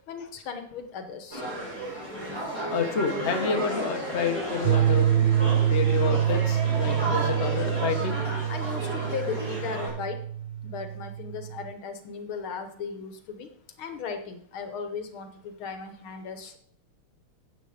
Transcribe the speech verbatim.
when it's connect with others. Uh, true. Have you ever uh, tried any other creative outlets like music or writing? I used to play the guitar a bit, but my fingers aren't as nimble as they used to be. And writing, I've always wanted to try my hand as